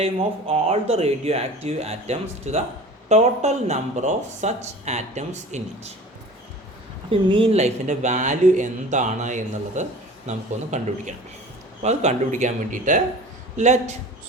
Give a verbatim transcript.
of all the radioactive atoms to the total number of such atoms in it. അപ്പോൾ മീൻ ലൈഫിൻ്റെ value എന്താണ് എന്നുള്ളത് നമുക്കൊന്ന് കണ്ടുപിടിക്കണം. അപ്പോൾ അത് കണ്ടുപിടിക്കാൻ വേണ്ടിയിട്ട് ലെറ്റ്